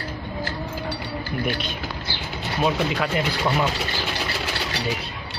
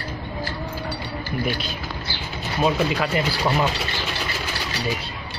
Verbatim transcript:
देखिए मोड़ कर दिखाते हैं इसको हम आपको। देखिए